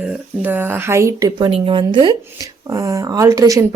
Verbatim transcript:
இந்த ஹைட் இப்போ நீங்கள் வந்து ஆல்ட்ரேஷன்